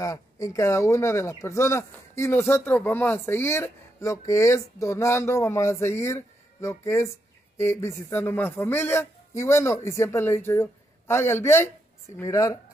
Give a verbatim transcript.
en cada una de las personas. Y nosotros vamos a seguir lo que es donando, vamos a seguir lo que es eh, visitando más familias. Y bueno, y siempre le he dicho yo, haga el bien sin mirar